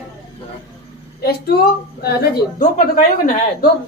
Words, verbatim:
S to जी दो पद का योग ना है, दो